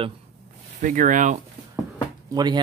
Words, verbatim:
figure out what he has.